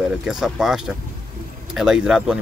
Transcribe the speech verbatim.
Que essa pasta ela hidrata o animal